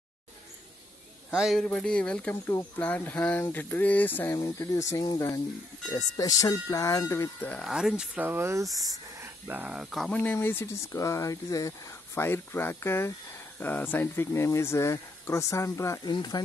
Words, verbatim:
Hi everybody, welcome to Plant Hunt. Today I am introducing the a special plant with uh, orange flowers. The common name is it is uh, it is a firecracker. Uh, scientific name is uh, Crossandra infantile.